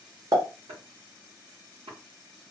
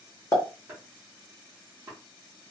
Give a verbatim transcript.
(no speech)